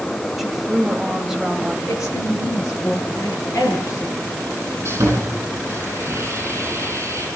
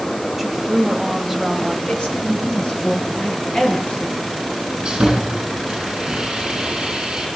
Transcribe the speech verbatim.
She threw her arms around my face. Well, everything.